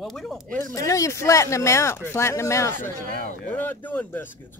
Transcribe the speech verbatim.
Well, we don't. Wait a minute. No, you flatten them out. Flatten them out. We're not doing biscuits.